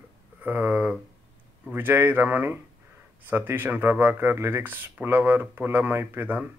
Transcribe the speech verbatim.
Vijay Ramani, Satish and Prabhakar. Lyrics Pulavar Pulamaipidan.